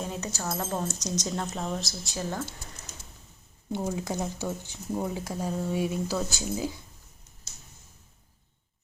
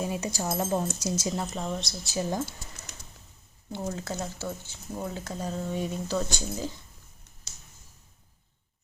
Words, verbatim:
నేనైతే చాలా బాగుంది, చిన్న చిన్న ఫ్లవర్స్ వచ్చి అలా గోల్డ్ కలర్తో గోల్డ్ కలర్ వీవింగ్తో వచ్చింది.